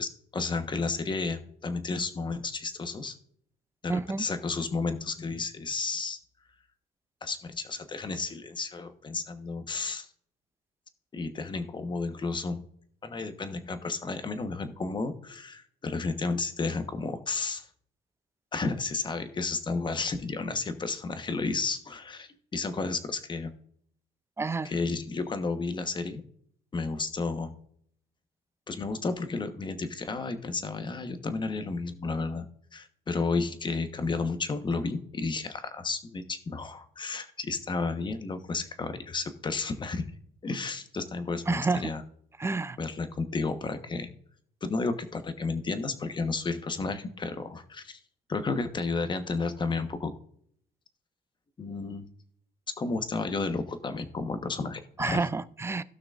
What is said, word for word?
O sea, aunque la serie también tiene sus momentos chistosos, de repente Ujú. saca sus momentos que dices, a su mecha, o sea, te dejan en silencio pensando y te dejan incómodo incluso. Bueno, ahí depende de cada persona. A mí no me dejan incómodo, pero definitivamente sí te dejan como, se sabe que eso está mal y aún así el personaje lo hizo. Y son como esas cosas que, Ajá. que yo cuando vi la serie me gustó, pues me gustó porque lo, me identificaba y pensaba, ah, yo también haría lo mismo, la verdad. Pero hoy que he cambiado mucho, lo vi y dije, ah, su mecha, no, sí estaba bien loco ese caballo, ese personaje. Entonces también por eso me gustaría verla contigo para que, pues no digo que para que me entiendas, porque yo no soy el personaje, pero, pero creo que te ayudaría a entender también un poco mm, pues, cómo estaba yo de loco también como el personaje.